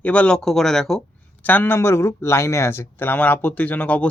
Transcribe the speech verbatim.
এবার লক্ষ্য করে দেখো চার নম্বর গ্রুপ লাইনে আছে, তাহলে আমার আপত্তিজনক অবস্থা